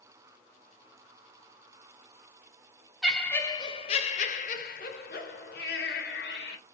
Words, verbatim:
(no speech)